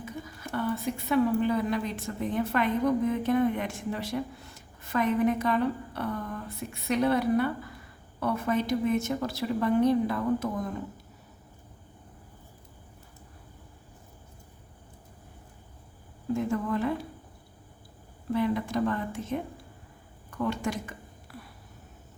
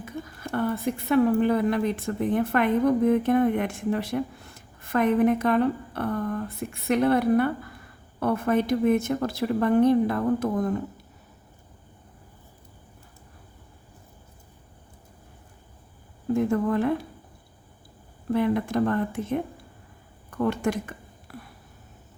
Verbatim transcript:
Six M എമ്മിൽ വരുന്ന beads ഉപയോഗിക്കാം. ഫൈവ് ഉപയോഗിക്കാമെന്ന് വിചാരിച്ചിരുന്നു, പക്ഷേ ഫൈവിനേക്കാളും സിക്സിൽ വരുന്ന ഓഫ് വൈറ്റ് ഉപയോഗിച്ചാൽ കുറച്ചുകൂടി ഭംഗി ഉണ്ടാവും തോന്നുന്നു. ഇത് ഇതുപോലെ വേണ്ടത്ര ഭാഗത്തേക്ക് കോർത്തെടുക്കുക.